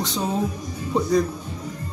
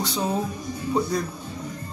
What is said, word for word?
Also put the